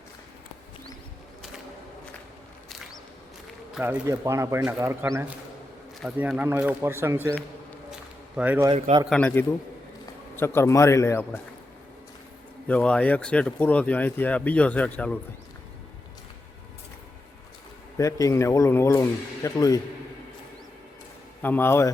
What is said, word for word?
આવી ગયા ભાણાભાઈના કારખાને. આ ત્યાં નાનો એવો પ્રસંગ છે તો હાઈરો હાઈર કારખાને કીધું ચક્કર મારી લઈએ આપણે. જો આ એક સેટ પૂરો થયો, અહીંથી આ બીજો સેટ ચાલુ થાય. પેકિંગ ને ઓલું ને ઓલું કેટલું આમાં આવે